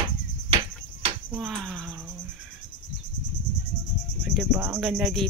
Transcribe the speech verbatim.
Wow. O, diba? Ang ganda dito.